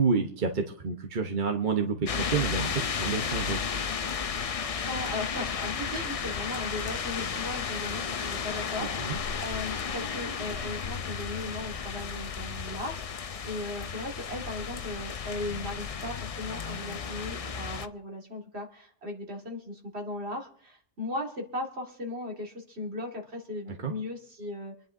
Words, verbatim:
et qui a peut-être une culture générale moins développée que la tienne, bah, en fait, tu peux bien faire un peu. Non, alors ça, c'est compliqué puisque vraiment un débat sur le climat étant donné qu'on n'est pas d'accord. Mmh mh. Hem, parce que, heu, honnêtement, Chloé et moi, on travaille dans dans l'art et heu, c'est vrai qu'elle, par exemple, heu, elle n'arrive pas forcément à envisager, enfin, à avoir des relations, en tout cas, avec des personnes qui ne sont pas dans l'art. Moi, c'est pas forcément, heu, quelque chose qui me bloque. Après, c'est D'accord. mieux si, heu